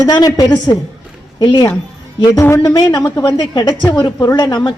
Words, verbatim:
அதுதானே பெருசு இல்லையா? எது ஒண்ணுமே நமக்கு வந்து கிடைச்ச ஒரு பொருளை நமக்கு